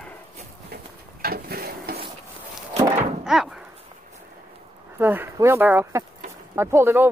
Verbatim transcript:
Ow! The wheelbarrow. I pulled it over.